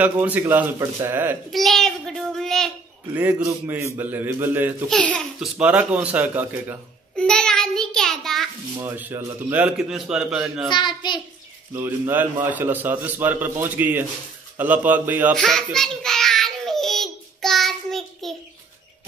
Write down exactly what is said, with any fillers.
कौन सी क्लास में पढ़ता है? प्ले ग्रुप में। प्ले ग्रुप में, बल्ले भी बल्ले। तो तो स्पारा कौन सा है काके का? नानी कहता। माशाल्लाह। तो नायल कितने स्पारे पर है जनाब? सातवें। लो जी नायल माशाल्लाह सातवें स्पारे पर पहुंच गई है। अल्लाह पाक भाई आप सबके